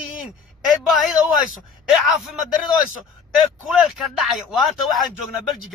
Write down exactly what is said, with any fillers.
ee baahida u hayso ee caafimaad darrida hayso ee kuleelka dhacaya waanta waxaan joognaa Belgium